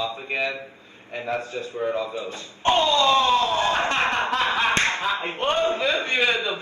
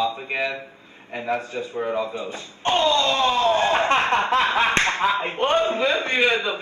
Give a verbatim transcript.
off again, and that's just where it all goes. Oh! What's with you?